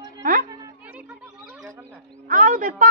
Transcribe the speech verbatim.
हाँ? आओ उधर